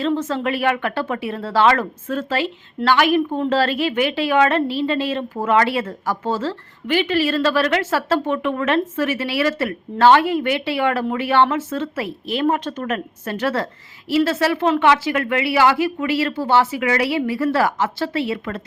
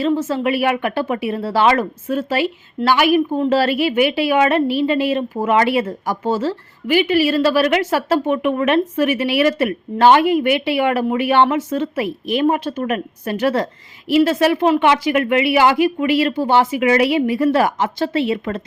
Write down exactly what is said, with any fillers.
இரும்பு சங்கிலியால் கட்டப்பட்டிருந்ததாலும் சிறுத்தை நாயின் கூண்டு அருகே வேட்டையாட நீண்ட நேரம் போராடியது. அப்போது வீட்டில் இருந்தவர்கள் சத்தம் போட்டவுடன் சிறிது நேரத்தில் நாயை வேட்டையாட முடியாமல் சிறுத்தை ஏமாற்றத்துடன் சென்றது. இந்த செல்போன் காட்சிகள் வெளியாகி குடியிருப்பு வாசிகளிடையே மிகுந்த அச்சத்தை ஏற்படுத்தி